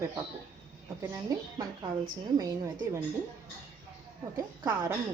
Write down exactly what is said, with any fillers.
కరివేపాకు. ఓకేనండి, మనకు కావాల్సిన మెయిన్ అయితే ఇవ్వండి. ఓకే, కారం